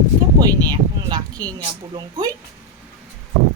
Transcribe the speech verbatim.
Ito po ini akong laking uh, bulongkoy.